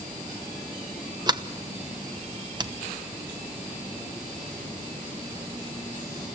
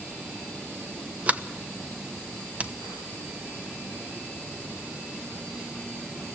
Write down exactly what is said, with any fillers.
(no speech)